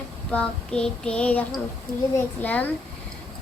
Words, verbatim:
পকেটে যখন খুলে দেখলাম